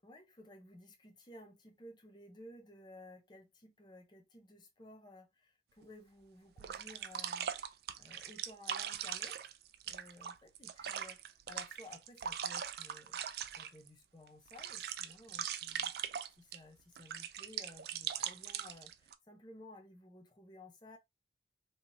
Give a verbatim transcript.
Ouais, il faudrait que vous discutiez un petit peu tous les deux de, heu, quel type, heu, quel type de sport, heu, pourrait vous vous convenir, heu heu, autant à l'un qu'à l'autre, heu, en fait et puis, heu, alors soit après ça peut être, heu, ça peut être du sport en salle aussi, hein, si si ça si ça vous plaît, heu, vous pouvez très bien, heu, simplement aller vous retrouver en salle